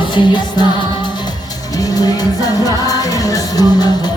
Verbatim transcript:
Осінь ясна, і ми заграємо струнами.